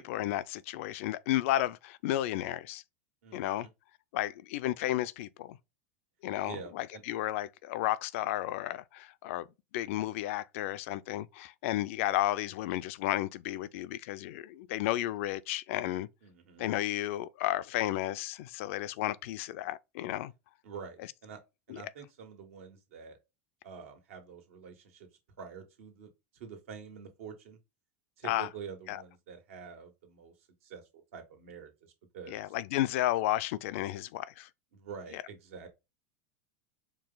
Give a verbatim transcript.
people are in that situation. And a lot of millionaires, you know, Mhm. like even famous people, you know, Yeah. like if you were like a rock star or a or a big movie actor or something, and you got all these women just wanting to be with you because you're they know you're rich and they Mhm. know you are famous, so they just want a piece of that, you know? Right. It's And I and I yeah. think some of the ones that um have those relationships prior to the to the fame and the fortune Ah, typically are the yeah, ones that have the most successful type of marriages yeah, because like Denzel Washington and his wife. right, Yeah, exactly.